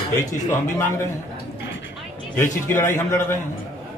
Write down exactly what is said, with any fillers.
यही चीज़ तो हम भी मांग रहे हैं, यही चीज़ की लड़ाई हम लड़ रहे हैं।